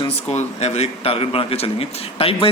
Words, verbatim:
को average target बना के चलेंगे। Type wise